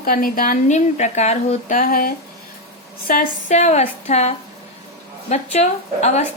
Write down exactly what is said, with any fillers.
का निदान निम्न प्रकार होता है। शस्यावस्था बच्चों अवस्था